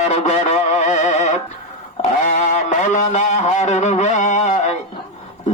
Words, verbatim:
মৌলানা হারুন ভাই